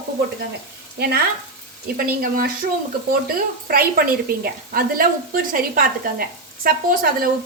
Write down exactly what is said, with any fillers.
உப்பு போட்டுக்கோங்க. ஏன்னா இப்போ நீங்கள் மஷ்ரூமுக்கு போட்டு ஃப்ரை பண்ணியிருப்பீங்க, அதில் உப்பு சரி பார்த்துக்கோங்க. சப்போஸ் அதில் உப்பு